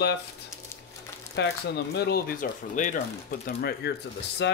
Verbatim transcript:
left, packs in the middle. These are for later. I'm gonna put them right here to the side.